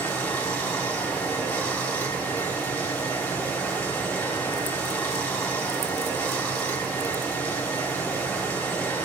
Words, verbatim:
(no speech)